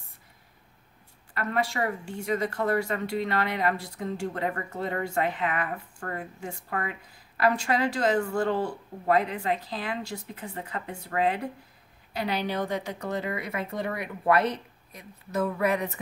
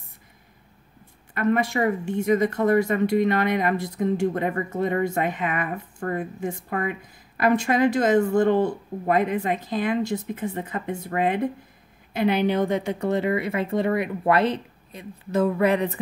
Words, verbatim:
I'm not sure if these are the colors I'm doing on it. I'm just going to do whatever glitters I have for this part. I'm trying to do as little white as I can just because the cup is red. And I know that the glitter, if I glitter it white, it, the red is going